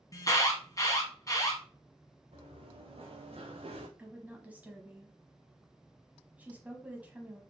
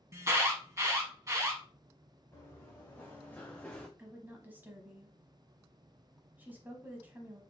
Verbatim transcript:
I would not disturb you. She spoke with a tremulous